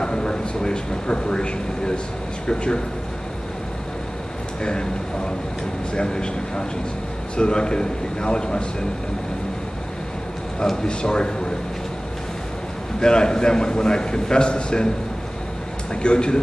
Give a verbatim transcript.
And reconciliation, my preparation is Scripture and um, an examination of conscience, so that I can acknowledge my sin and, and uh, be sorry for it. Then, I, then when, when I confess the sin, I go to the